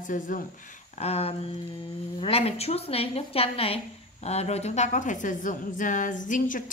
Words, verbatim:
sử dụng uh, lemon juice này, nước chanh này, uh, rồi chúng ta có thể sử dụng uh, ginger